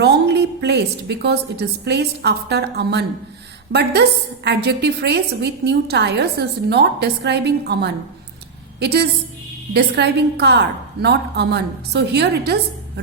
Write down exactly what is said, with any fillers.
wrongly placed because it is placed after Aman. But this adjective phrase with new tires is not describing Aman. It is describing car, not Aman. So here it is